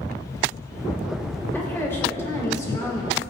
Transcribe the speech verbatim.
After a short time, strong